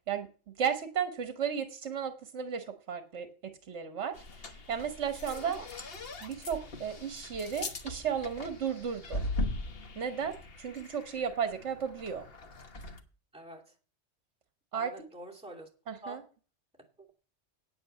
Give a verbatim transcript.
Yani gerçekten çocukları yetiştirme noktasında bile çok farklı etkileri var. Yani mesela şu anda birçok e, iş yeri işe alımını durdurdu. Neden? Çünkü birçok şeyi yapay zeka yapabiliyor. Evet. Artık evet, doğru söylüyorsun.